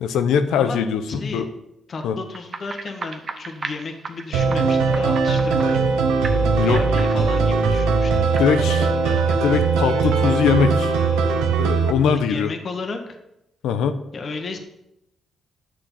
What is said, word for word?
Mesela niye tercih Valla ediyorsun? şey Bö- Hı. tatlı tuzlu derken ben çok yemek gibi düşünmemiştim. Daha atıştırmalık Yok. kurabiye falan gibi düşünmüştüm Direkt tatlı tuzlu derken. direkt tatlı tuzlu yemek. Ee, onlar da giriyor. Yemek olarak Hı hı. ya öyle